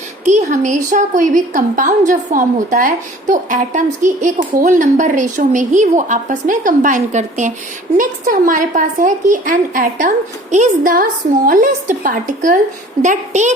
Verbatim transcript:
कि हमेशा कोई भी कंपाउंड जब फॉर्म होता है तो एटम्स की एक होल नंबर रेशो में ही वो आपस में कंबाइन करते हैं। नेक्स्ट हमारे पास है कि an atom is the smallest particle that take